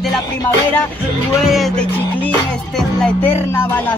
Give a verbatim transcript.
de la primavera, tú eres de Chiclín, esta es la eterna bala.